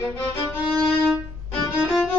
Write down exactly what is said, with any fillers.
(no speech)